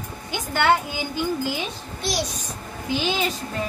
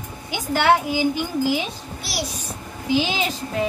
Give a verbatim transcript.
Isda in English? Fish. Fish.